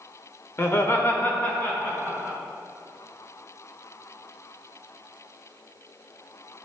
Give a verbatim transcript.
(no speech)